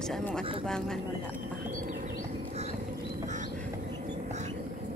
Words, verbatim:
Sa among atubangan wala pa.